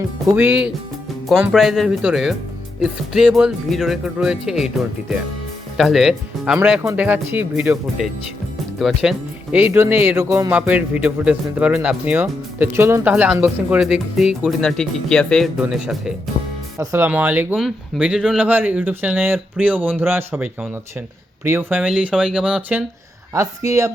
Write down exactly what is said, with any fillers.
খুবই কম প্রাইসের ভিতরে স্টেবল ভিডিও রেকর্ড রয়েছে এই ড্রোনটিতে। তাহলে আমরা এখন দেখাচ্ছি ভিডিও ফুটেজ, দেখতে পাচ্ছেন এই ড্রোনে এরকম মাপের ভিডিও ফুটেজ নিতে পারবেন আপনিও। তো চলুন তাহলে আনবক্সিং করে দেখছি খুঁটিনাটি কী কী আছে ড্রোনের সাথে। আসসালামু আলাইকুম ভিডিও ড্রোন লাভার ইউটিউব চ্যানেলের প্রিয় বন্ধুরা, সবাই কেমন আছেন? প্রিয় ফ্যামিলি সবাই কেমন আছেন? আজকে